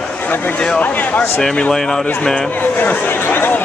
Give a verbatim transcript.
No big deal. Sammy laying out his man.